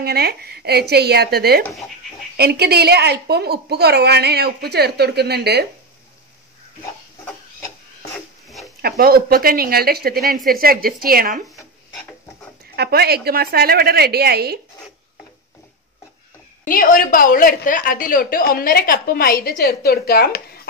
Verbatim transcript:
അങ്ങനെ ചെയ്യാത്തത്. എനിക്കിതിൽ അല്പം ഉപ്പ് കുറവാണ്, ഞാൻ ഉപ്പ് ചേർത്ത് കൊടുക്കുന്നുണ്ട്. അപ്പോൾ ഉപ്പൊക്കെ നിങ്ങളുടെ ഇഷ്ടത്തിനനുസരിച്ച് അഡ്ജസ്റ്റ് ചെയ്യണം. അപ്പോൾ എഗ് മസാല ഇവിടെ റെഡിയായി. ഇനി ഒരു ബൗൾ എടുത്ത് അതിലോട്ട് ഒന്നര കപ്പ് മൈദ ചേർത്ത് കൊടുക്കാം.